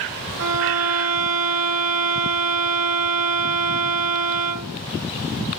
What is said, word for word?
(no speech)